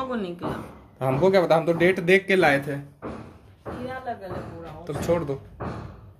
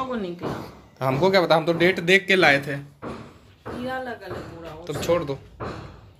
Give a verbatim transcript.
को निकला। तो हमको क्या पता, हम तो डेट देख के लाए थे। कीड़ा लगल है पूरा। तो छोड़ दो।